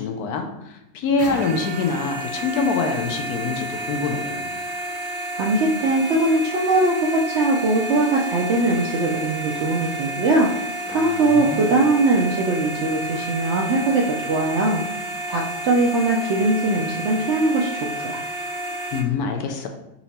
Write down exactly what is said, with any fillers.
주는 거야? 피해야 할 음식이나 더 챙겨 먹어야 할 음식이 있는지도 궁금해. 감기 때 수분을 충분하게 섭취하고 소화가 잘 되는 음식을 먹는 게 도움이 되고요. 평소 부담 없는 음식을 위주로 드시면 회복에 더 좋아요. 자극적이거나 기름진 음식은 피하는 것이 좋고요. 음, 알겠어.